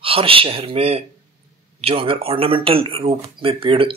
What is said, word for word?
हर शहर में जो अगर ऑर्नामेंटल रूप में पेड़